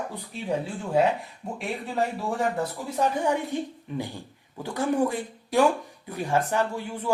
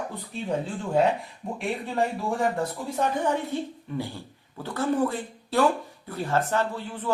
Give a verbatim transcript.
उसकी वैल्यू जो है वो एक जुलाई दो हजार दस को भी साठ हजार ही थी, नहीं वो तो कम हो गई। क्यों? क्योंकि हर साल वो यूज हुआ